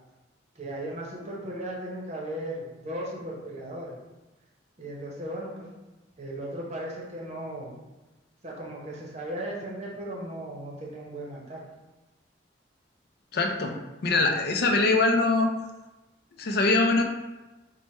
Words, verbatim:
que haya una superpropiedad tiene que haber dos superpropiedades. Y entonces, bueno, el otro parece que no, o sea, como que se sabía defender, pero no, no tenía un buen ataque. Exacto. Mira, la, esa pelea igual no se sabía, bueno,